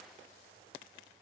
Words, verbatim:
(no speech)